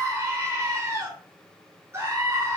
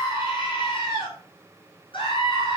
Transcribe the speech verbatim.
(no speech)